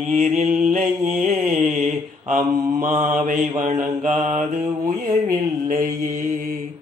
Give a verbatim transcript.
உயிரில்லையே அம்மாவை வணங்காது உயர்வில்லையே.